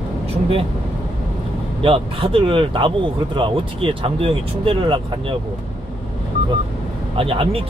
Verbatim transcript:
충대? 야, 다들 나보고 그러더라. 어떻게 장도영이 충대를 갔냐고. 아니, 안 믿기